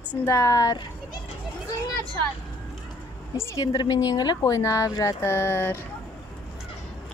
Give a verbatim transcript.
Сындар. Искендер менен эле ойнап жатыр.